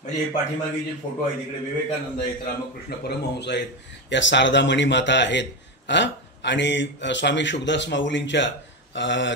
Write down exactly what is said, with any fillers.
म्हणजे पाठीमागे जी फोटो आहे तिकडे विवेकानंद आहेत, रामकृष्ण परमहंस आहेत, या शारदा मणी माता आहेत, हा, आणि स्वामी शुकदास माऊलींच्या